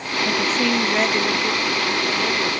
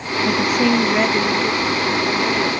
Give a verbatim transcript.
everything ready.